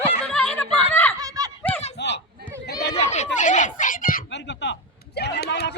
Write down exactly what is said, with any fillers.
Very good.